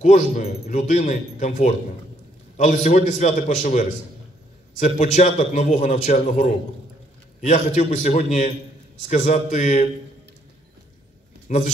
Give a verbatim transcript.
кожної людини комфортним. Але сьогодні свято перше вересня. Це початок нового навчального року. І я хотів би сьогодні сказати